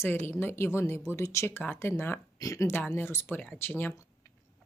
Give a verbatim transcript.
все рівно і вони будуть чекати на дане розпорядження.